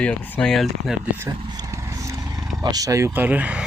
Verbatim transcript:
Yarısına geldik neredeyse. Aşağı yukarı